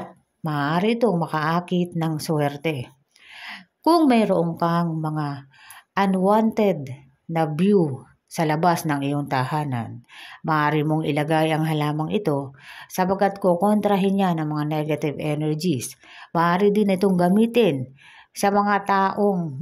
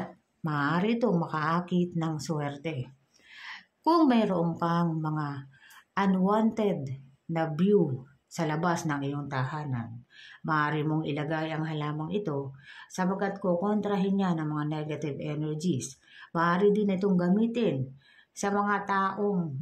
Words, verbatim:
maaari itong makaakit ng swerte. Kung mayroon kang mga unwanted na view sa labas ng iyong tahanan, maaari mong ilagay ang halamang ito sapagkat kukontrahin niya ng mga negative energies. Maaari din itong gamitin sa mga taong